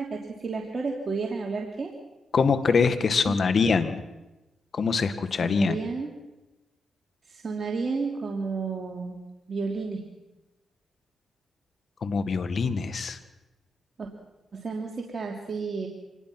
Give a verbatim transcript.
Cachis, si las flores pudieran hablar, ¿qué? ¿Cómo crees que sonarían? ¿Cómo se escucharían? Sonarían, sonarían como violines. Como violines. O, o sea, música así